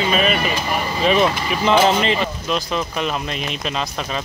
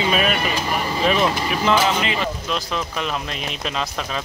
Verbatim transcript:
Met देखो कितना। दोस्तों कल हमने यहीं पे नाश्ता करा